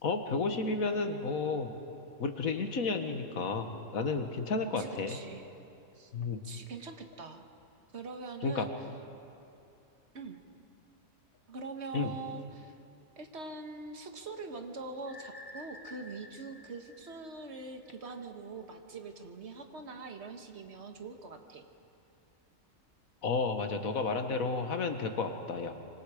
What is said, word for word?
어, 백오십이면은 뭐, 우리 그래 일 주년이니까 나는 괜찮을 것 같아. 음, 그치, 괜찮겠다. 그러면은, 그러니까, 음, 음, 그러면 일단 숙소를 먼저 잡고 그 위주 그 숙소를 기반으로 맛집을 정리하거나 이런 식이면 좋을 것 같아. 어, 맞아. 너가 말한 대로 하면 될 것 같다, 야.